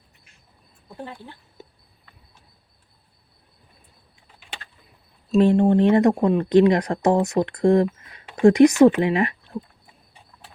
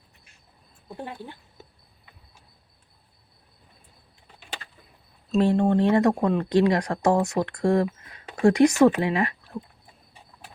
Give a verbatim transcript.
เมนูนี้นะทุกคนกินกับสตอสดคือคือที่สุดเลยนะ